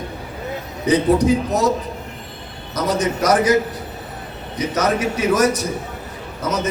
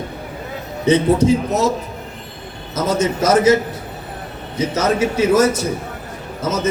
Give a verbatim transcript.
এই কঠিন পথ আমাদের টার্গেট, যে টার্গেটটি রয়েছে আমাদের